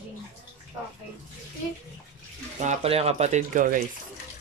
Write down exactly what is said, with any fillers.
Okay. Mga pala yung kapatid ko, guys.